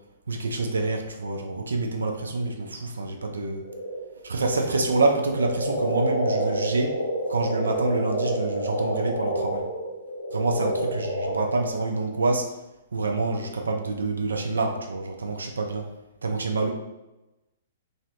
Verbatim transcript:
où j'ai quelque chose derrière, tu vois, genre ok mettez-moi la pression mais je m'en fous, enfin j'ai pas de... Je préfère cette pression-là plutôt que la pression que moi-même j'ai quand je, le matin, le lundi, je, j'entends mon réveil pour aller au travail. Vraiment c'est un truc que j'en parle pas mais c'est vraiment une angoisse où vraiment je suis capable de, de, de lâcher une larme, tu vois, genre tellement que je suis pas bien, tellement que j'ai mal.